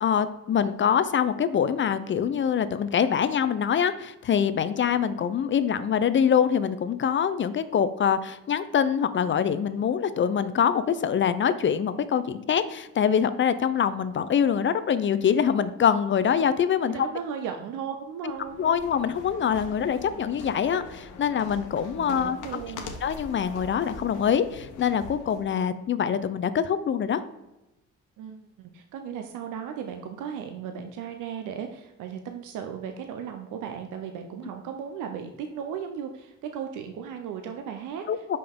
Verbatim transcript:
Ờ, mình có sau một cái buổi mà, kiểu như là, tụi mình cãi vã nhau mình nói á, thì bạn trai mình cũng im lặng và ra đi luôn. Thì mình cũng có những cái cuộc, ờ, nhắn tin hoặc là gọi điện, mình muốn là tụi mình có một cái sự là nói chuyện, một cái câu chuyện khác. Tại vì thật ra là trong lòng mình vẫn yêu được người đó rất là nhiều, chỉ là mình cần người đó giao tiếp với mình Không, thôi. nó hơi giận thôi, đúng Hơi giận hông? thôi, nhưng mà mình hông có ngờ là người đó lại chấp nhận như vậy á, nên là mình cũng, ơ, Hiểu có cái luôn. chuyện đó nhưng mà người đó lại không đồng ý, nên là cuối cùng là như vậy là tụi mình đã kết thúc luôn rồi đó. Ừm, có nghĩa là sau đó thì bạn cũng có hẹn người bạn trai ra để, gọi là, tâm sự về cái nỗi lòng của bạn, tại vì bạn cũng hổng có muốn là bị tiếc nuối giống như cái câu chuyện của hai người trong cái bài hát. Đúng rồi.